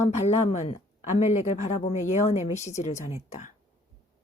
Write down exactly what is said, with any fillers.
발람은 아멜렉을 바라보며 예언의 메시지를 전했다.